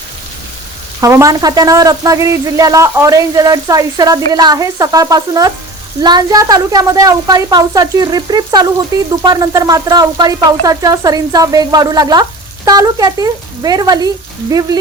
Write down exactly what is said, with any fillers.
हवामान खात्यानं रत्नागिरी जिल्ह्याला ऑरेंज अलर्टचा इशारा दिलेला आहे। सकाळपासूनच लांजा तालुक्यामध्ये अवकाळी पावसाची रिपरिप चालू होती। दुपारनंतर मात्र अवकाळी पावसाच्या सरींचा वेग वाढू लागला। तालुक्यातील वेरवली, विवली